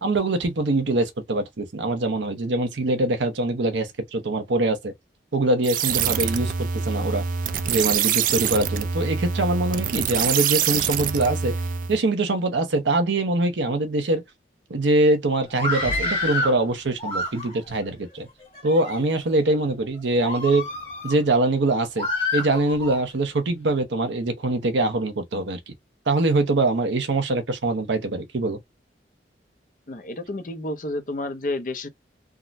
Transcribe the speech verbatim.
আমরা ওগুলো ঠিক মতো ইউটিলাইজ করতে পারতেছি না। আমার যেমন হয় যে যেমন সিলেটে দেখা যাচ্ছে অনেকগুলো গ্যাস ক্ষেত্র তোমার পরে আছে, ওগুলা দিয়ে সুন্দরভাবে ইউজ করতেছে না ওরা, যে মানে বিদ্যুৎ তৈরি করার জন্য। তো এক্ষেত্রে আমার মনে হয় কি যে আমাদের যে খনিজ সম্পদগুলো আছে, যে সীমিত সম্পদ আছে, তা দিয়ে মনে হয় কি আমাদের দেশের যে তোমার চাহিদাটা আছে এটা পূরণ করা অবশ্যই সম্ভব বিদ্যুতের চাহিদার ক্ষেত্রে। তো আমি আসলে এটাই মনে করি যে আমাদের যে জ্বালানিগুলো আছে, এই জ্বালানিগুলো আসলে সঠিকভাবে তোমার এই যে খনি থেকে আহরণ করতে হবে আর কি। তাহলে হয়তো বা আমার এই সমস্যার একটা সমাধান পাইতে পারি, কি বলো? না, এটা তুমি ঠিক বলছো যে তোমার যে দেশের